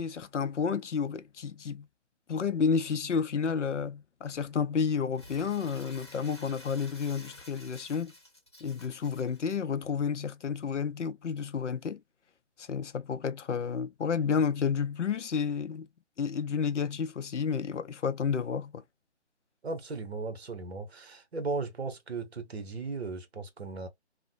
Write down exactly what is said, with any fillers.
certains points qui auraient qui qui pourraient bénéficier au final, heu, à certains pays européens, heu, notamment quand on a parlé de réindustrialisation et de souveraineté, retrouver une certaine souveraineté ou plus de souveraineté. C'est ça pourrait être, heu, pourrait être bien, donc il y a du plus et et et du négatif aussi, mais il il faut attendre de voir, quoi. Absolument, absolument. Et bon, je pense que tout est dit, heu, je pense qu'on a